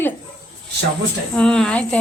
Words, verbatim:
ಶಬು style ಆಯ್ತು.